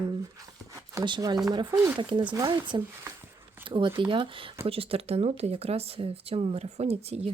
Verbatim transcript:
вишивальний марафон, так і називається. От, і я хочу стартанути якраз в цьому марафоні ці